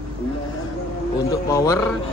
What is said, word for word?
Untuk power